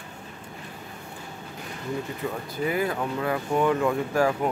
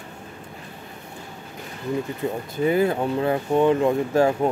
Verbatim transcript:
অনেক কিছু আছে। আমরা এখন অযোধ্যা এখন